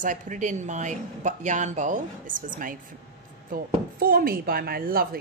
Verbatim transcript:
I put it in my yarn bowl. This was made for, for, for me by my lovely